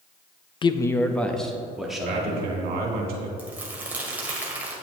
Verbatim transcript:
Give me your advice. What shall I do? And I went to